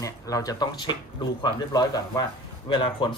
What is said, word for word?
เนี่ยเราจะต้องเช็คดูความเรียบร้อยก่อนว่าเวลาขน